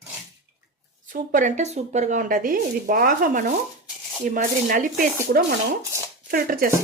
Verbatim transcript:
Super అంటే సూపర్గా ఉంటుంది. ఇది బాగా మనం ఈ మాదిరి నలిపేసి కూడా మనం ఫిల్టర్ చేసుకోవాలి.